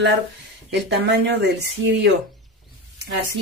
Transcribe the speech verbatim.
el tamaño del cirio así